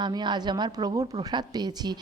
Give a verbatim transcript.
আমি আজ আমার প্রভুর প্রসাদ পেয়েছি।